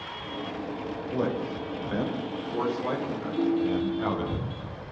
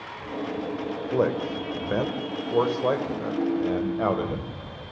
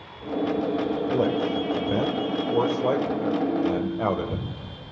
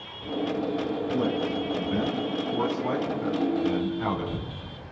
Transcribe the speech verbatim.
Like, vent, force like, and out of it.